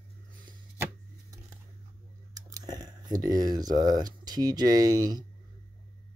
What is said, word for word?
It is uh, T J